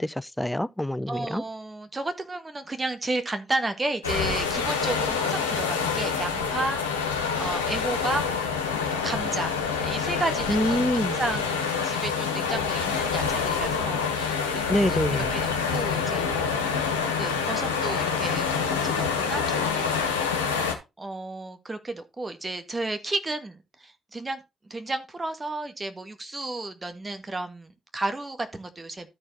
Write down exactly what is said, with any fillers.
드셨어요? 어머님이랑? 어 저 같은 경우는 그냥 제일 간단하게 이제 기본적으로 항상 들어가는 게 양파, 어 애호박, 감자 이 세 가지는 좀 음. 항상 집에 좀 냉장고에 있는 야채들이라서 요거를 네네. 이렇게 넣고 이제 뭐 그 버섯도 이렇게 좀 같이 넣거나 두부도 넣고 어 그렇게 넣고 이제 저의 킥은 된장 된장 풀어서 이제 뭐 육수 넣는 그런 가루 같은 것도 요새